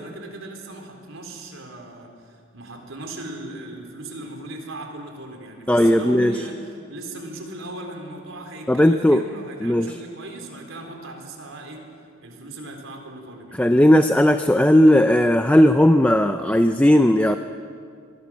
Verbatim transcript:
كده كده لسه ما حطيناش ما حطيناش الفلوس اللي المفروض يدفعها كل طالب يعني. طيب ماشي. لسه بنشوف الاول الموضوع هيجي. طب انتوا ماشي كويس وبعد كده نحط على اساسها بقى ايه الفلوس اللي هيدفعها كل طالب. خليني اسالك سؤال، هل هم عايزين يعني